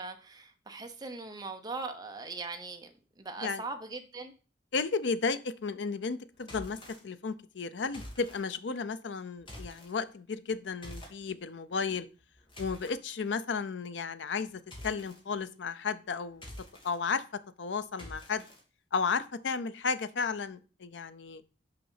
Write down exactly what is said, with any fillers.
باحس إنه الموضوع آآ يعني بقى يعني صعب جدًا. إيه اللي بيضايقِك من إن بنتِك تفضل ماسكة التليفون كتير؟ هل بتبقى مشغولة مثلًا يعني وقت كبير جدًا بيه بالموبايل، وما بقِتش مثلًا يعني عايزة تتكلم خالص مع حد أو تت أو عارفة تتواصل مع حد، أو عارفة تعمل حاجة فعلًا يعني